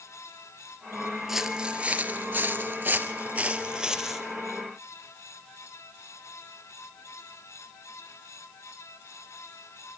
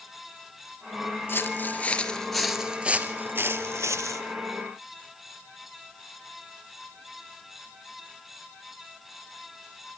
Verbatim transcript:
(no speech)